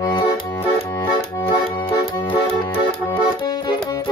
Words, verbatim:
(no speech)